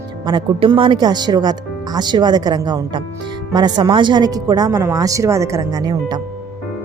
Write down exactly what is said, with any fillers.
మన కుటుంబానికి ఆశీర్వాద ఆశీర్వాదకరంగా ఉంటాం. మన సమాజానికి కూడా మనం ఆశీర్వాదకరంగానే ఉంటాం.